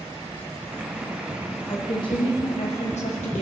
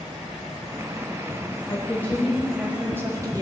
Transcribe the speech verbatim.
Our continuing efforts of